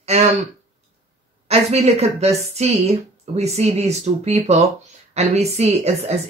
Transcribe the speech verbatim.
Um, as we look at this tea, we see these two people, and we see as, as